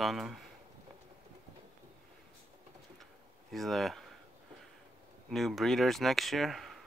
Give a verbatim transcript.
on him. These are the new breeders next year.